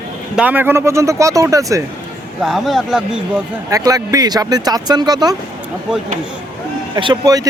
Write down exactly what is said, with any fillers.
দাম এখনো পর্যন্ত কত উঠেছে? দাম এক লাখ বিশ বলছে। এক লাখ বিশ। আপনি চাচ্ছেন কত? পঁয়ত্রিশ। একশো পঁয়ত্রিশ।